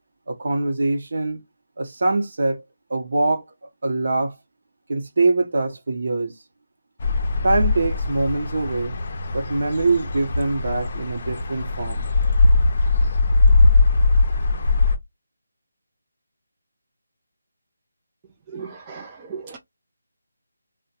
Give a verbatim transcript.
A conversation, a sunset, a walk, a laugh can stay with us for years. Time takes moments away, but memories give them back in a different form.